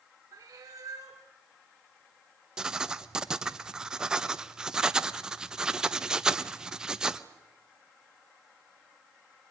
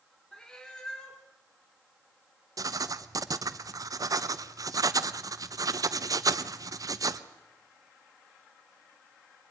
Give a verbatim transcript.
(no speech)